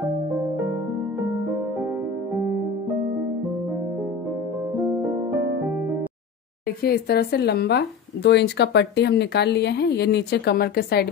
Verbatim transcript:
देखिए इस तरह से लंबा दो इंच का पट्टी हम निकाल लिए हैं। ये नीचे कमर के साइड